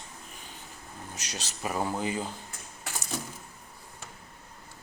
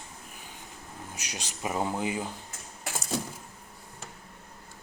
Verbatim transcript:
Зараз промию.